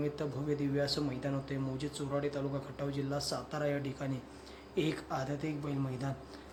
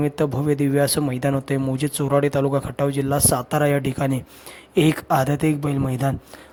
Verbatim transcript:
निमित्त भव्य दिव्य असं मैदान होते. मोजे चोराडे तालुका खटाव जिल्हा सातारा या ठिकाणी एक आदत एक बैल मैदान